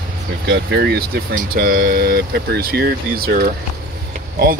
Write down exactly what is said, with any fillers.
We've got various different uh, peppers here. These are all